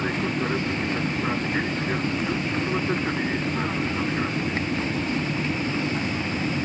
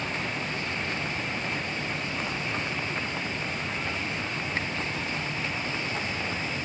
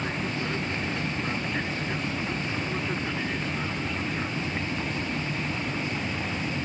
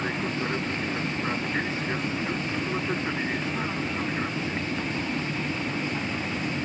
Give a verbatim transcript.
(no speech)